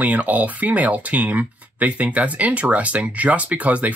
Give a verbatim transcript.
an all-female team, they think that's interesting just because they